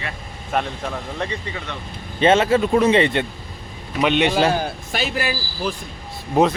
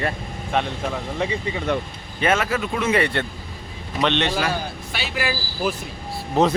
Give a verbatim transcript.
चालेल चला लगेच तिकडे जाऊ. याला कडून घ्यायचे मल्लेशला. साई ब्रँड भोसरी. भोसरी